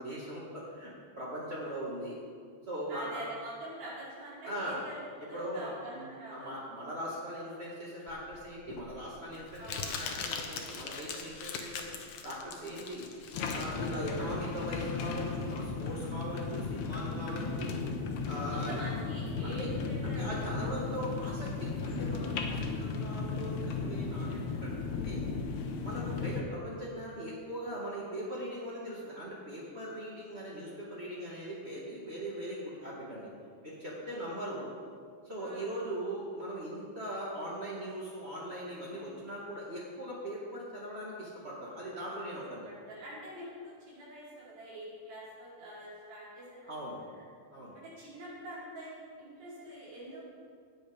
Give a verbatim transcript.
దేశంలో ప్రపంచంలో ఉంది. సో, మా అదే. అదే. మొత్తం ప్రపంచం అంతా ఆ! ఇదే జరుగుతుంది. ఇప్పుడు ఒక అవగాహన మ రావాలి. మన రాష్ట్రాన్ని ఇన్‌ఫ్లుయెన్స్ చేసే ఫ్యాక్టర్స్ ఏంటి? మన రాష్ట్రాన్ని ఇన్‌ఫ్లుయెన్స్ చేసే అవును. ఫ్యాక్టర్స్ ఏంటి? మన దేశాన్ని ఇన్‌ఫ్లుయెన్స్ చేసే ఫ్యాక్టర్స్ ఏంటి? ఆహ్, ఇలా ఎకనామిక్ వైస్ కావచ్చు, మన స్పోర్ట్స్ కావచ్చు, సినిమాలు కావచ్చు, మొత్తం ఆహ్, అన్నీ అన్నీ ఏది అంటే ఆ చూసినా చదవడంలో ఆసక్తి అంటే మనం పుస్తకాల్లో చదివే నాలెడ్జ్ కంటే మనకు బయట ప్రపంచ జ్ఞానం ఎక్కువగా మన ఈ పేపర్ రీడింగ్ వల్ల తెలుస్తుంది. అంటే పేపర్ రీడింగ్ అనే న్యూస్ పేపర్ రీడింగ్ అనేది very, very, very good habit అండి. మీరు చెప్తే నమ్మరు. సో, అవును. ఈరోజు మనం ఇంత ఆన్‌లైన్ న్యూస్, ఆన్‌లైన్ ఇవన్నీ వచ్చినా కూడా ఎక్కువగా పేపర్ చదవడానికి ఇష్టపడతాం. అది దాంట్లో నేనొకడిని. ఇష్టపడతారు. అంటే మీరిప్పుడు చిన్న వయసులో కదా! ఎయిత్ క్లాస్‌లో ఆహ్, స్టార్ట్ చేశారని అవును. చెప్పారు కదా! అవును. అంటే చిన్నప్పుడు అంత ఇంట్రెస్ట్ ఎందుకు